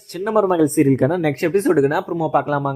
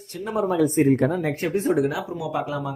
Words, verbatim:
சின்ன மருமகள் சீரியலுக்கான நெக்ஸ்ட் எபிசோடுக்குன்னா அப்புறமா பார்க்கலாமா?